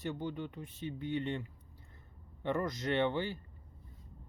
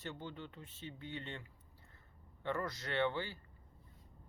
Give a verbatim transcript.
будуть усі білі. Рожевий.